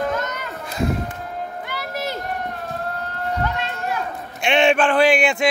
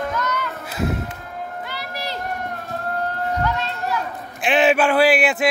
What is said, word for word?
এবার হয়ে গেছে।